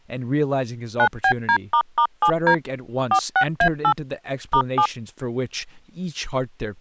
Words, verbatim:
and realizing his opportunity, Frederick at once entered into the explanations for which each heart there